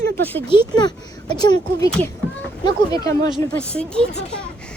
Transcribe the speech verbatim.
Посидіти на цьому кубику. На кубику можна посидіти.